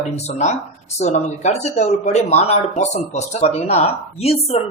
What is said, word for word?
அப்படின்னு சொன்னா சோ நமக்கு கிடைச்ச தகவல்படி மாநாடு மோஷன் போஸ்டர் பாத்தீங்கன்னா ஈஸ்வரன்